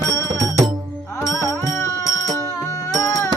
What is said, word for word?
(no speech)